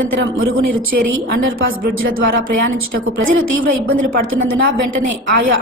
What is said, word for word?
నిరంతరం మురుగునీరు చేరి అండర్ పాస్ బ్రిడ్జిల ద్వారా ప్రయాణించుటకు ప్రజలు తీవ్ర ఇబ్బందులు పడుతున్నందున వెంటనే ఆయా